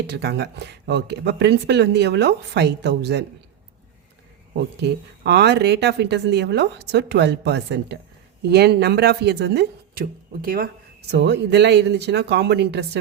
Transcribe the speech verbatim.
கேட்டிருக்காங்க. ஓகே, இப்போ பிரின்சிபல் வந்து எவ்வளோ? Five thousand. Okay, R rate of interest வந்து எவ்வளோ? So twelve percent. N number of years வந்து டூ. ஓகேவா? ஸோ இதெல்லாம் இருந்துச்சுன்னா காம்பவுண்ட் இன்ட்ரெஸ்ட்